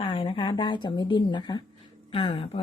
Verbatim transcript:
ตายนะคะได้จะไม่ดิ้นนะคะอ่าพอ